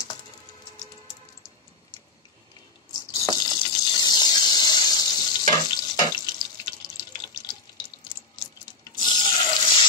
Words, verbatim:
(no speech)